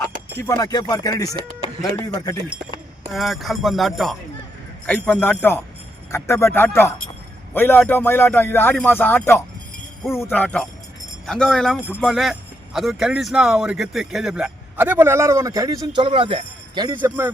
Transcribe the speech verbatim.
கீப்பானா K for கனடிஸு, W for cutting. கால்பந்து ஆட்டம், கைப்பந்து ஆட்டம், கட்டப்பேட் ஆட்டம், ஒயிலாட்டம், மயிலாட்டம், இது ஆடி மாதம் ஆட்டம், கூழ் ஊற்றுற ஆட்டம். தங்கம் இல்லாமல் ஃபுட்பாலு, அது கனடிஸ்னால் ஒரு கெத்து கேஜிஎஃப்ல. அதே போல் எல்லாரும் ஒன்று கனடிஸ்ன்னு சொல்லக்கூடாது. கனடிஸ் எப்பவுமே